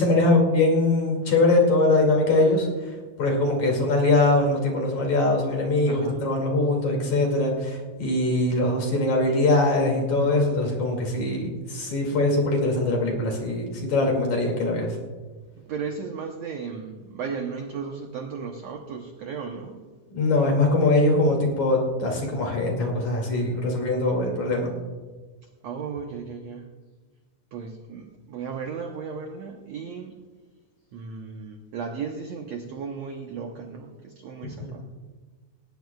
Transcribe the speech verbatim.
Se maneja bien chévere toda la dinámica de ellos, porque como que son aliados, al mismo tiempo no son aliados, son enemigos, están trabajando juntos, etcétera. Y los dos tienen habilidades y todo eso, entonces como que sí, sí fue súper interesante la película, sí, sí te la recomendaría que la veas. Pero ese es más de, vaya, no introduce tanto los autos, creo, ¿no? No, es más como ellos como tipo, así como agentes o cosas así, resolviendo el problema. Oh, ya, ya, ya. Pues mm, voy a verla, voy a verla. Y mm, la diez dicen que estuvo muy loca, ¿no? Que estuvo muy zafada.